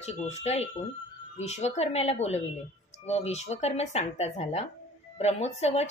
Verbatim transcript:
ची गोष्ट ऐकून विश्वकर्म्याला बोलविले व विश्वकर्मा सांगता झाला. ब्रह्मोत्सवाच्या